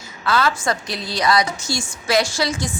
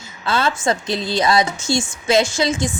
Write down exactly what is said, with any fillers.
आप सबके लिए आज थी स्पेशल किस्म